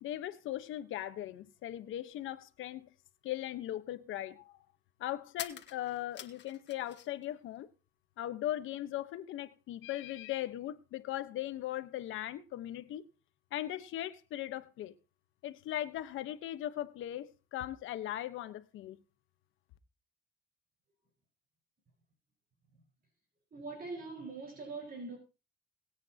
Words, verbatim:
They were social gatherings, celebration of strength, skill, and local pride. Outside, uh, you can say outside your home, outdoor games often connect people with their root because they involve the land, community, and the shared spirit of play. It's like the heritage of a place comes alive on the field. What I love most about indoor